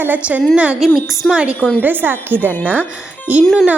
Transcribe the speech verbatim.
ಎಲ್ಲ ಚೆನ್ನಾಗಿ ಮಿಕ್ಸ್ ಮಾಡಿಕೊಂಡ್ರೆ ಸಾಕಿದನ್ನು. ಇನ್ನು ನಾವು